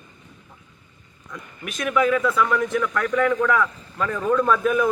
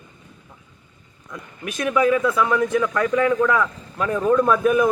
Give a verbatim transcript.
machine Bhagiratha సంబంధించిన pipe line కూడా మన రోడ్డు మధ్యలో